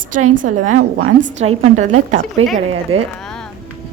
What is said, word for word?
ட்ரைன்னு சொல்லுவேன். Once try பண்ணுறதுல தப்பே கிடையாது.